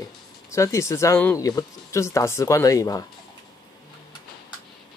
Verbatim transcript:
所以第十张也不就是打十关而已嘛。